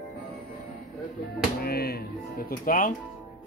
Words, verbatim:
Man, the total